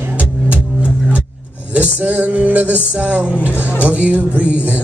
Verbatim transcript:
Listen to the sound of you breathing.